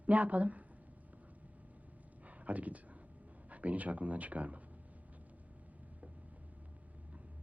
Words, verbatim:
Ne yapalım? Hadi git. Beni hiç aklından çıkarma.